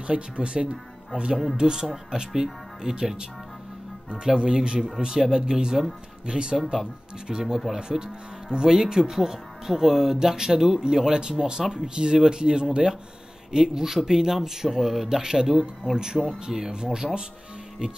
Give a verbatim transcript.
qui possède environ deux cents H P et quelques. Donc là vous voyez que j'ai réussi à battre Grissom, Grissom pardon, excusez-moi pour la faute. Donc vous voyez que pour, pour euh, Dark Shadow il est relativement simple, utilisez votre liaison d'air et vous chopez une arme sur euh, Dark Shadow en le tuant qui est Vengeance et